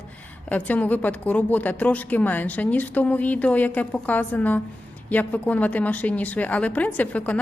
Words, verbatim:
В цьому випадку робота трошки менша, ніж в тому відео, яке показано, як виконувати машинні шви, але принцип виконання